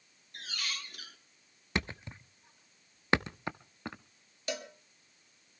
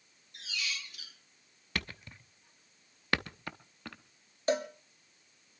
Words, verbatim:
(no speech)